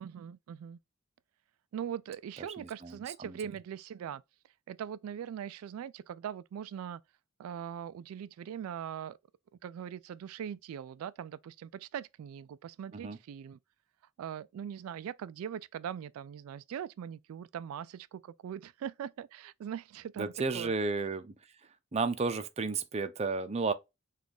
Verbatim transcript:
Мгм, мгм. Ну вот еще, Даже мне не кажется, знаю на знаете, самом время деле. для себя. Это вот, наверное, еще, знаете, когда вот можно а, уделить время, э, как говорится, душе и телу, да, там, допустим, почитать книгу, посмотреть Мгм. фильм. А, ну, не знаю, я как девочка, да, мне там, не знаю, сделать маникюр, там, масочку какую-то, знаете, Да там те такое. же нам тоже, в принципе, это, ну ладно.